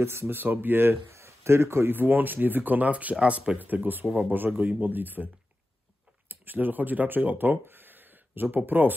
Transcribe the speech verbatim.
powiedzmy sobie tylko i wyłącznie wykonawczy aspekt tego Słowa Bożego i modlitwy. Myślę, że chodzi raczej o to, że po prostu